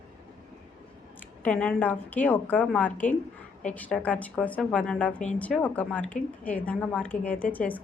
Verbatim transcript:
Ten and హాఫ్కి ఒక marking, extra ఖర్చు కోసం వన్ అండ్ హాఫ్ ఇంచు ఒక మార్కింగ్. ఈ విధంగా మార్కింగ్ అయితే చేసుకో